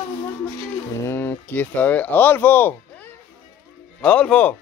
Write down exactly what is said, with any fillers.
Mm, aquí está. ¡Adolfo! ¡Adolfo!